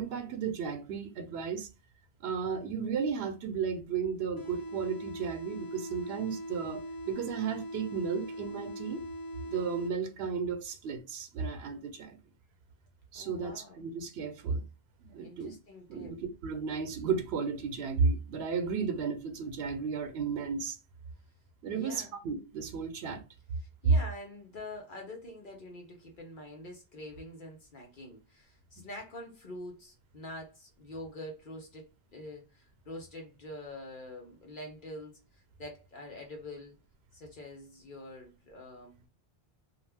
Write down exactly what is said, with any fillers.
back to the jaggery advice, uh, you really have to like bring the good quality jaggery, because sometimes the because I have take milk in my tea, the milk kind of splits when I add the jaggery. Oh So that's why wow, I'm just careful uh, to interesting uh, tip. looking for a nice good quality jaggery. But I agree the benefits of jaggery are immense. But it was Yeah. fun, this whole chat. Yeah, and the other thing that you need to keep in mind is cravings and snacking. Snack on fruits, nuts, yogurt, roasted, uh, roasted uh, lentils that are edible, such as your um,